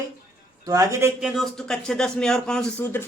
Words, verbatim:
तो आगे देखते हैं दोस्तों कक्षा दस में और कौन से सूत्र